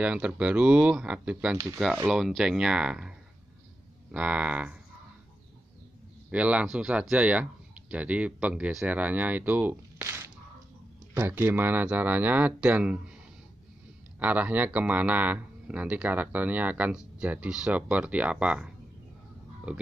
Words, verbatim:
Yang terbaru, aktifkan juga loncengnya. Nah, oke, langsung saja ya. Jadi penggeserannya itu bagaimana caranya dan arahnya kemana, nanti karakternya akan jadi seperti apa.